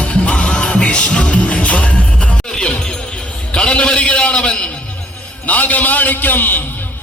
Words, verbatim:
കടന്നു വരികയാണവൻ നാഗമാണിക്യം